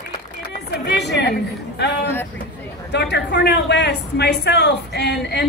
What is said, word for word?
It is a vision of Doctor Cornel West, myself, and, and